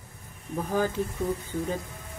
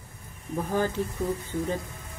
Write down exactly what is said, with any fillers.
बहुत ही खूबसूरत